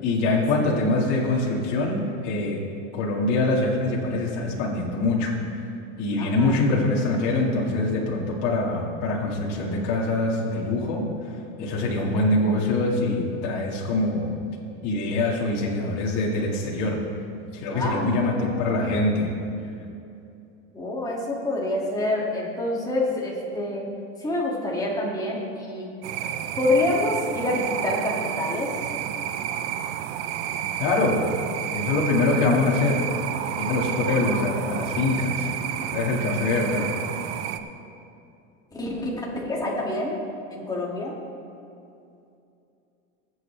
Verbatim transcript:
Y ya en cuanto a temas de construcción, eh, Colombia, las ciudades principales se están expandiendo mucho y viene mucho inversor extranjero, entonces de pronto para, para construcción de casas de lujo, eso sería un buen negocio si traes como ideas o diseñadores de- del exterior. Creo que sería muy Ah, llamativo para la gente. oh, eso podría ser. Entonces, este, sí me gustaría también y podríamos ir a visitar capitales. Claro, eso es lo primero que vamos a hacer. Ir a los pueblos, a, a las fincas, traer el café, ¿verdad? ¿Y picante hay también en Colombia?